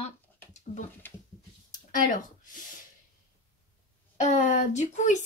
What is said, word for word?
Bon, alors, euh, du coup ici